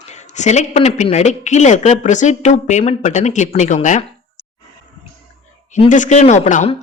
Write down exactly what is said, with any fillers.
Select பண்ண பின்னாடி கீழே இருக்கிற ப்ரொசீட் டு பேமெண்ட் பட்டனை கிளிக் பண்ணிக்கோங்க. இந்த ஸ்கிரீன் ஓப்பன் ஆகும்.